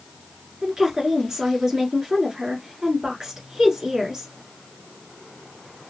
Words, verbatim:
Then Catherine saw he was making fun of her, and boxed his ears.